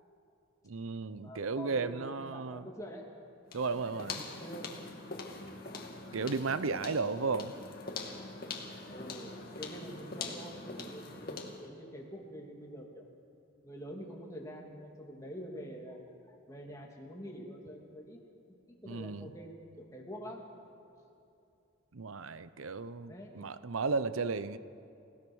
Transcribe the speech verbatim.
Ừm, kiểu game nó đúng rồi đúng rồi đúng rồi kiểu đi map đi ải đồ phải không? Những cái book bây, bây giờ kiểu người lớn thì không có thời gian cho việc đấy, về về nhà chỉ muốn nghỉ thôi, hơi, hơi ít ít có thời gian cho Ừm, game kiểu cày cuốc lắm ngoài kiểu đấy. mở mở lên là chơi liền.